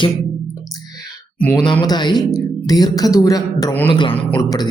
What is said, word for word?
മൂന്നാമതായി ദീർഘദൂര ഡ്രോണുകളാണ് ഉൾപ്പെടുത്തിയിരിക്കുന്നത്.